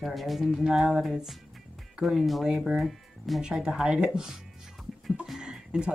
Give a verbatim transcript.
Sorry, I was in denial that I was going into labor, and I tried to hide it.